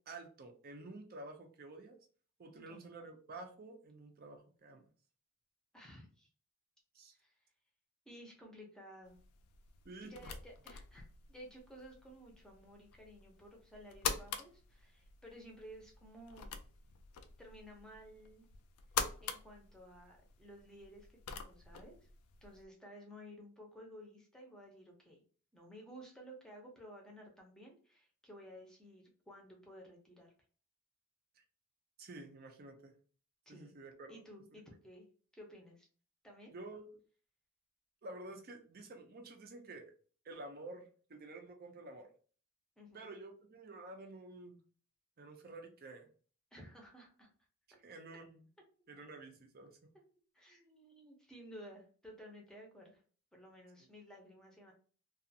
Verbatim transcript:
alto en un trabajo que odias o tener un salario bajo en un trabajo que amas? Ay, y es complicado. Sí. Ya, ya, ya, ya he hecho cosas con mucho amor y cariño por salarios bajos, pero siempre es como termina mal en cuanto a los líderes que tengo, ¿sabes? Entonces esta vez me voy a ir un poco egoísta y voy a decir, ok, no me gusta lo que hago, pero voy a ganar tan bien que voy a decidir cuándo poder retirarme. Sí, imagínate. Sí, sí, Sí. sí, de ¿Y acuerdo. tú? ¿Y tú qué? ¿Qué opinas? ¿También? Yo, la verdad es que dicen, muchos dicen que el amor, el dinero no compra el amor. Ujú. Pero yo prefiero llorar en un, en un Ferrari que en un, en una bici, ¿sabes? Sin duda, totalmente de acuerdo. Por lo menos Sí. mis lágrimas se van.